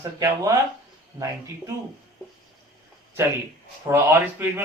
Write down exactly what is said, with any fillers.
क्या हुआ बानवे। चलिए थोड़ा और स्पीड में